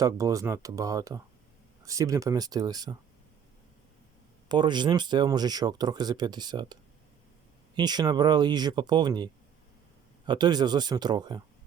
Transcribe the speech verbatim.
Так було занадто багато. Всі б не помістилися. Поруч з ним стояв мужичок, трохи за п'ятдесят. Інші набирали їжі по повній, а той взяв зовсім трохи.